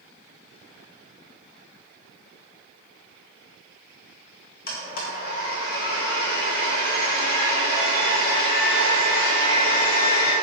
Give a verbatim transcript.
(no speech)